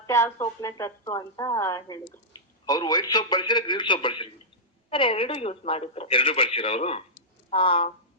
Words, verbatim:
ಸೋಪ್ನೆ ತರಿಸು ಅಂತ ಹೇಳಿದ್ರು. ಅವ್ರು ವೈಟ್ ಸೋಪ್ ಬಳಸಿದ್ರೆ ಗ್ರೀನ್ ಸೋಪ್ ಬಳಸಿದ್ರು ಸರ್? ಎರಡು ಯೂಸ್ ಮಾಡಿದ್ರು. ಎರಡು ಬಳಸಿರ ಅವರು? ಹಾ